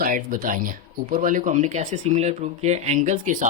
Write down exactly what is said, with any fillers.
Sides बताई हैं। ऊपर वाले को हमने कैसे सिमिलर प्रूव किया है, एंगल्स के साथ